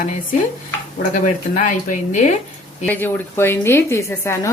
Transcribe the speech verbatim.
అనేసి ఉడకబెడుతున్నా. అయిపోయింది, కేజీ ఉడికిపోయింది, తీసేసాను.